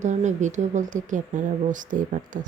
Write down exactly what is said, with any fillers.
ধরনের ভিডিও বলতে কি আপনারা বুঝতেই পারতেছেন।